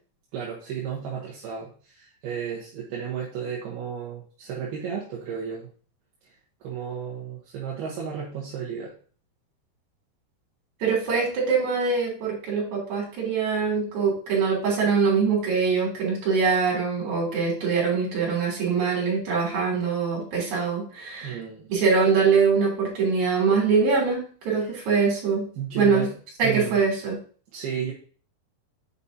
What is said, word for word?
Claro, sí, no, estamos atrasados. Eh, s- tenemos esto de cómo se repite harto, creo yo. Como se nos atrasa la responsabilidad. Pero fue este tema de porque los papás querían co- que no le pasaran lo mismo que ellos, que no estudiaron o que estudiaron y estudiaron así mal, eh, trabajando pesado. Mm, Hicieron darle una oportunidad más liviana, creo que fue eso. Bueno, yo, sé que mm, fue eso. sí,